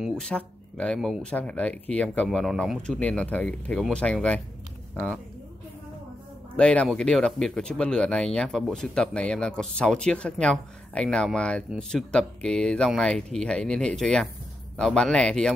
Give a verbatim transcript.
ngũ sắc. Đấy, màu ngũ sắc này. Đấy, khi em cầm vào nó nóng một chút nên là thấy, thấy có màu xanh không các anh? Đó. Đây là một cái điều đặc biệt của chiếc bật lửa này nhá. Và bộ sưu tập này em đang có sáu chiếc khác nhau. Anh nào mà sưu tập cái dòng này thì hãy liên hệ cho em. Đó, bán lẻ thì em